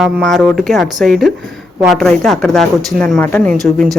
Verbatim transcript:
మా రోడ్డుకి అటు సైడ్ వాటర్ అయితే అక్కడ దాకా వచ్చిందనమాట. నేను చూపించాను.